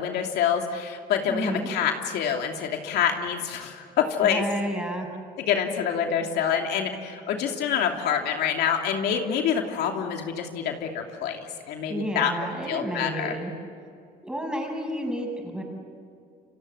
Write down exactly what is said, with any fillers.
windowsills, but then we have a Mhm. cat too, and so the cat needs a place Okay, yeah. to get into the windowsill and and or just in an apartment right now, and may maybe the problem is we just need a bigger place, and maybe that would Yeah, it feel may better. be. Well, maybe you need to